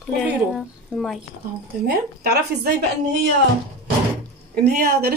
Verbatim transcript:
كوفي رو المي اهو. تمام. تعرفي ازاي بقى ان هي ان هي